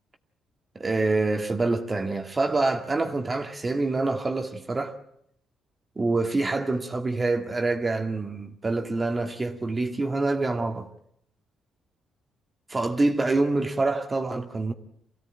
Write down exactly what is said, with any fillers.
آه، في بلد تانية. فبعد أنا كنت عامل حسابي إن أنا أخلص الفرح، وفي حد من صحابي هيبقى راجع البلد اللي أنا فيها كليتي، وهنرجع مع بعض. فقضيت بقى يوم الفرح، طبعا كان